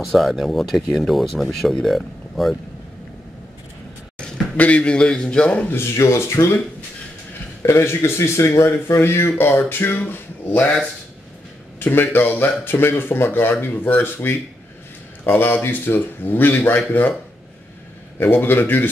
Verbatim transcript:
outside now. We're going to take you indoors and let me show you that. All right. Good evening, ladies and gentlemen. This is yours truly. And as you can see sitting right in front of you are two last tomato, uh, tomatoes from my garden. These were very sweet. I allowed these to really ripen up. And what we're going to do to